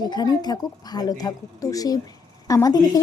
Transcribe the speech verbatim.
যেখানেই থাকুক ভালো থাকুক। তো সে আমাদের এখানে